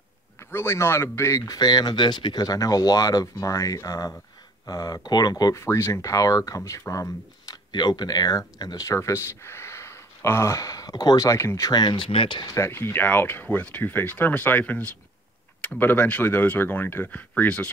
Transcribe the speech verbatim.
Really not a big fan of this because I know a lot of my uh, uh, quote-unquote freezing power comes from the open air and the surface. Uh, of course, I can transmit that heat out with two-phase thermosiphons, but eventually those are going to freeze the